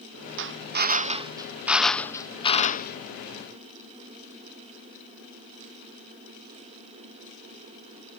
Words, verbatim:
(no speech)